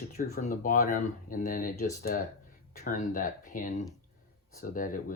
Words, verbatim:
it through from the bottom, and then it just uh, turned that pin so that it was